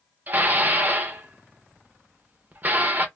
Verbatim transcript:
(no speech)